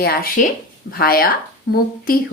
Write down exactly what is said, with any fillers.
আসে ভায়া মুক্তি।